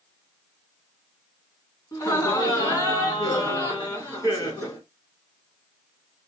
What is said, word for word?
(no speech)